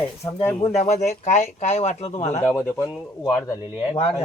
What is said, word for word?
समजा बुंद्यामध्ये काय काय वाटलं तुम्हाला? बुंद्यामध्ये पण वाढ झालेली आहे.